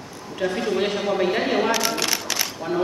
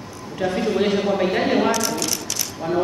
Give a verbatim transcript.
Utafiti unaonyesha kwamba idadi ya watu wana